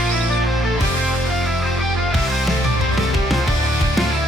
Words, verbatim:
(no speech)